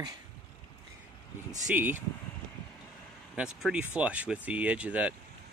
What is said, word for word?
You can see that's pretty flush with the edge of that